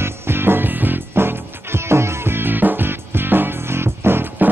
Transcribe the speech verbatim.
(no speech)